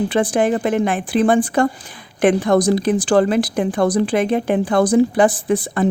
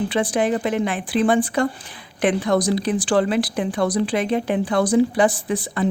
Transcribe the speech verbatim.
interest आएगा पहले nine three months का टेन थाउजेंड की इंस्टॉलमेंट, टेन थाउजेंड रह गया, टेन थाउजेंड प्लस दिस